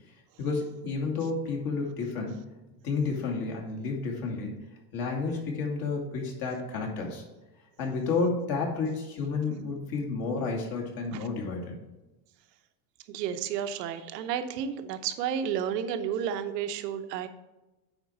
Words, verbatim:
Because even though people look different, think differently, and live differently, language became the bridge that connect us. And without that bridge, human would feel more isolated and more divided. Yes, you're right. And I think that's why learning a new language should